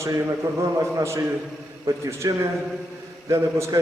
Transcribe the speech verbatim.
на кордонах нашої батьківщини, де не пускають